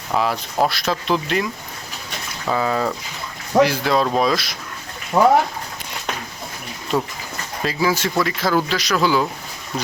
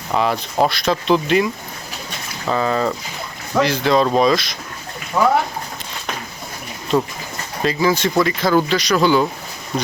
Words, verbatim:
আজ অষ্টাত্তর দিন বীজ দেওয়ার বয়স। তো প্রেগনেন্সি পরীক্ষার উদ্দেশ্য হলো